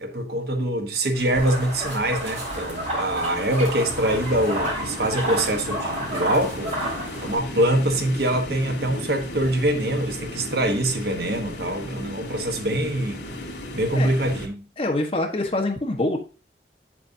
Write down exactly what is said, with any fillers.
É por conta do, de ser de ervas medicinais, né? A, a erva que é extraída, o- eles fazem o processo de- do álcool, é uma planta assim que ela tem até um certo teor de veneno, eles têm que extrair esse veneno e tal. É um processo bem, bem É, complicadinho. é, eu ouvi falar que eles fazem com bolo.